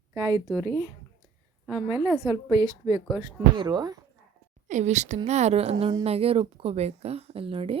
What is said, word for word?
ಕಾಯಿ ತುರಿ, ಆಮೇಲೆ ಸ್ವಲ್ಪ ಎಷ್ಟು ಬೇಕೋ ಅಷ್ಟು ನೀರು, ಇವಿಷ್ಟನ್ನು ರು ನುಣ್ಣಗೆ ರುಬ್ಕೋಬೇಕು. ಅಲ್ಲಿ ನೋಡಿ